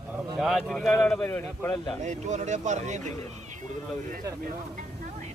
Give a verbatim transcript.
രാത്രിക്കാരാണ് പരിപാടി, ഇപ്പോഴല്ല.